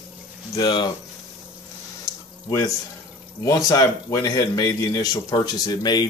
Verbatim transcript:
the with once I went ahead and made the initial purchase, it made